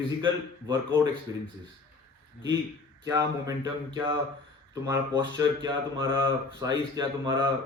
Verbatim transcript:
physical workout experiences कि क्या momentum, क्या तुम्हारा पोस्चर, क्या तुम्हारा साइज, क्या तुम्हारा